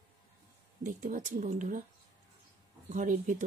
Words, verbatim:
দেখতে পাচ্ছেন বন্ধুরা, ঘরের ভেতর